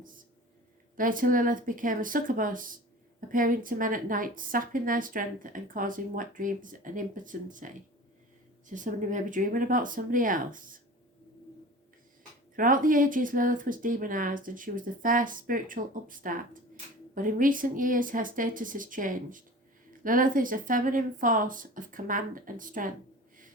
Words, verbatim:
Later, Lilith became a succubus, appearing to men at night, sapping their strength and causing wet dreams and impotency. So somebody may be dreaming about somebody else. Throughout the ages, Lilith was demonized and she was the first spiritual upstart. But in recent years, her status has changed. Lilith is a feminine force of command and strength.